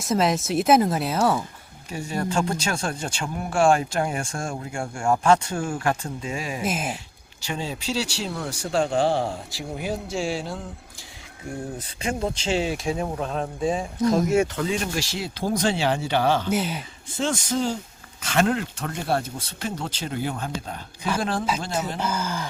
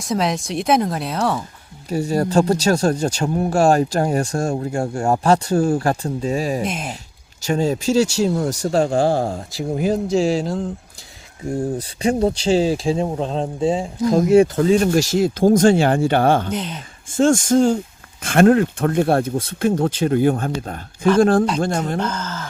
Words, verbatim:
말씀할 수 있다는 거네요. 이제 덧붙여서 이제 전문가 입장에서 우리가 그 아파트 같은데 네. 전에 피레침을 쓰다가 지금 현재는 그 수평도체 개념으로 하는데 음. 거기에 돌리는 것이 동선이 아니라 네. 서스 간을 돌려가지고 수평도체로 이용합니다. 그거는 아, 뭐냐면 아.